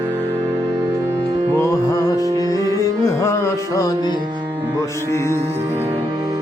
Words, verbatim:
মহাসিংহাসনে বসি।